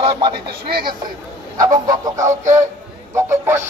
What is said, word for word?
মাটিতে শুয়ে গেছে এবং গতকালকে গত